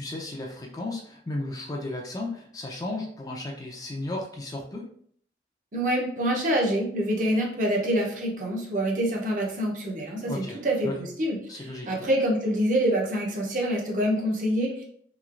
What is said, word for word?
Tu sais si la fréquence, même le choix des vaccins, ça change pour un chat qui est senior qui sort peu? Ouais, pour un chat âgé, le vétérinaire peut adapter la fréquence ou arrêter certains vaccins optionnels, hein. Ça, c'est Ok, tout à fait ouais, possible. c'est logique. Après, comme je te le disais, les vaccins essentiels restent quand même conseillés